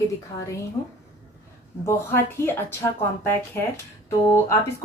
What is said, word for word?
दिखा रही हूँ। बहुत ही अच्छा कॉम्पैक्ट है, तो आप इसको